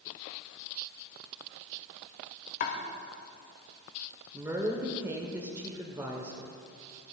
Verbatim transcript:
Murr became his chief advisor.